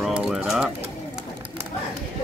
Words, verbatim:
Roll it up.